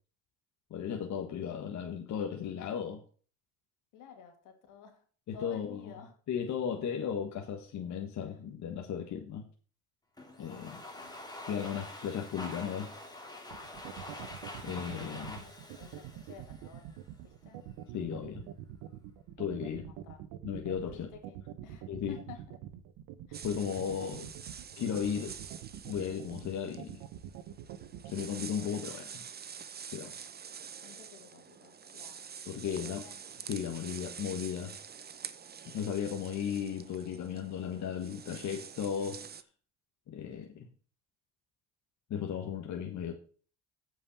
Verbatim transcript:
Bueno, ya está todo privado, la- todo lo que es el lago. Claro, está todo, Es todo vendido. todo, sí, es todo hotel o casas inmensas de no sé de quién, ¿no? Eh, tiene algunas playas puritanas. Eh, ¿Vos ya fuiste de Patagonia? ¿Fuiste? sí, obvio. Tuve que Un ir. montón. No me quedó otra Tuviste opción. que... Sí, sí. Fue como, quiero ir, voy a ir como sea y se me complicó un poco, pero bueno, sigamos. ¿En qué te complicó? La Porque la, movida. sí, la movida, movida, no sabía cómo ir, tuve que ir caminando la mitad del trayecto. eh, Después tomamos un remis medio